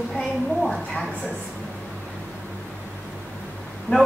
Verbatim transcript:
pay more taxes.